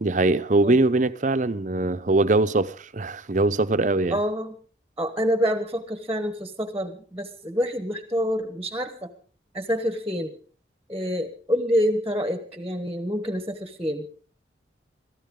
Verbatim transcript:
دي حقيقة، وبيني وبينك فعلًا هو جَو سفر، جَو سفر أوي يعني. آه، آه، أنا بقى بافكّر فعلًا في السفر، بس الواحد محتار مش عارفة أسافر فين، آآ قُل لي أنت رأيك يعني ممكن أسافر فين؟